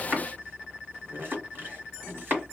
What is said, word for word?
(no speech)